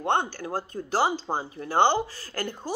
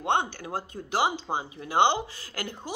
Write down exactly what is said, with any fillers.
want and what you don't want, you know, and who